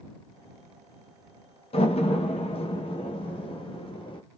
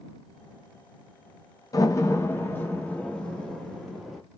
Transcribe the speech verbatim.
(no speech)